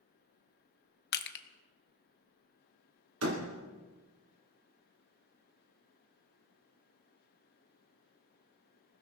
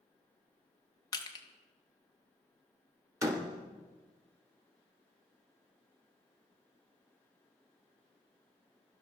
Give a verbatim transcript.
(no speech)